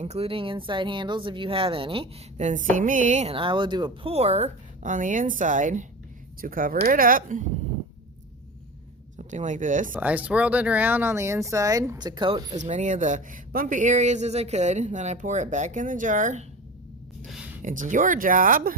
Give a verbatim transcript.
including inside handles if you have any. Then see me, and I will do a pour on the inside to cover it up. Something like this. I swirled it around on the inside to coat as many of the bumpy areas as I could. Then I pour it back in the jar. It's your job